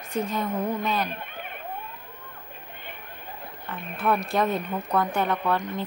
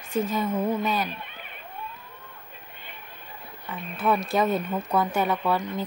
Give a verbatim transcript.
สินให้หูแม่นอันท่อนแก้วเห็นฮุบก่อนแต่ละก้อนมี